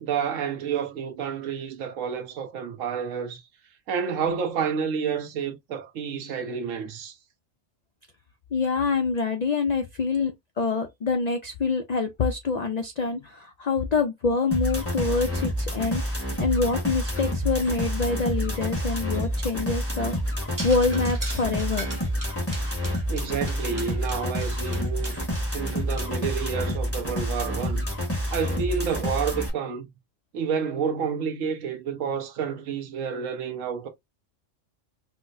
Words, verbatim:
the entry of new countries, the collapse of empires, and how the final years shaped the peace agreements. Yeah, I'm ready, and I feel uh, the next will help us to understand how the war moved towards its end and what mistakes were made by the leaders and what changes the world map forever. Exactly. Now, as we move into the middle years of the World War One, I feel the war become even more complicated because countries were running out of